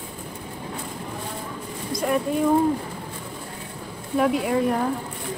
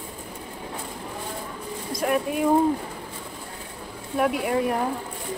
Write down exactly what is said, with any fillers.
So ito yung lobby area.